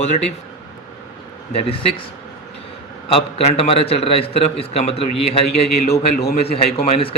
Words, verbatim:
Positive, that is six. अब current हमारा चल रहा है इस तरफ, इसका मतलब ये हाई है, ये लो है, लो में से हाई को माइनस